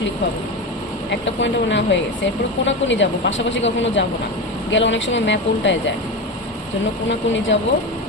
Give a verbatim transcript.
Click হবে, একটা point আমার না হয়ে গেছে, এরপরে কোনাকুনি যাব, পাশাপাশি কখনো যাব না, গেলে অনেক সময় ম্যাপ উল্টায় যায়, জন্য কোনাকুনি যাব।